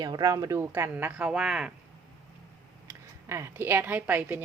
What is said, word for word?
เดี๋ยวเรามาดูกันนะคะว่าอ่ะที่แอดให้ไปเป็น